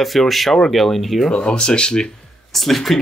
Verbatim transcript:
Have your shower gel in here. Well, I was actually sleeping